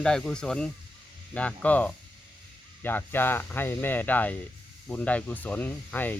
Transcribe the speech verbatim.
ได้กุศลนะก็อยากจะให้แม่ได้บุญได้กุศลให้